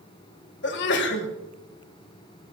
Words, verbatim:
(no speech)